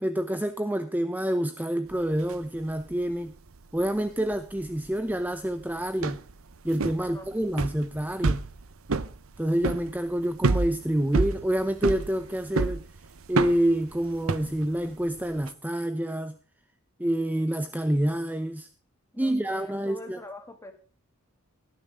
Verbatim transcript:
me toca hacer como el tema de buscar el proveedor, quién la tiene. Obviamente la adquisición ya la hace otra área y el tema del pago la hace otra área. Entonces ya me encargo yo como de distribuir. Obviamente yo tengo que hacer, eh, como decir, la encuesta de las tallas, eh, las calidades y ya una vez Todo el ya... trabajo, pero